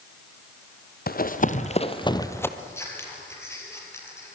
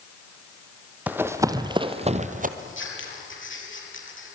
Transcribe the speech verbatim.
(no speech)